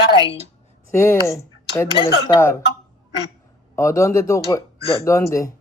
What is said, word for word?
molestar ahí. Sí, red molestar. ¿O dónde tú? ¿Dónde?